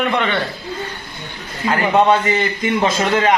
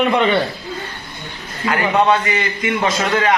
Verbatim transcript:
আরে বাবাজি তিন বছর ধরে